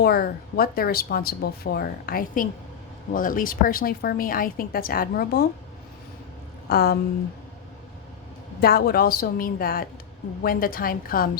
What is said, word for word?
or what they're responsible for. I think, well, at least personally for me, I think that's admirable. Um, that would also mean that when the time comes